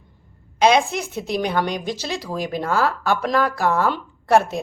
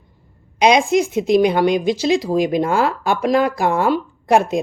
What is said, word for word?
ऐसी स्थिति में हमें विचलित हुए बिना अपना काम करते